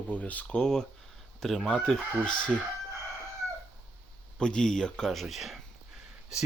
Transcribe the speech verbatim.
Обов'язково тримати в курсі подій, як кажуть.